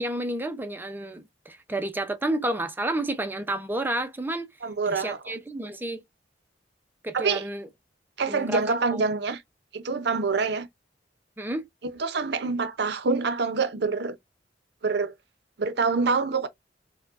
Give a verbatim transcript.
Yang meninggal banyakan dari catatan kalau nggak salah masih banyakan Tambora, cuman Tambora. dahsyatnya itu masih Tapi gedean efek jangka panjangnya itu Tambora ya. Hmm? Itu sampai empat tahun atau enggak ber, ber bertahun-tahun pokok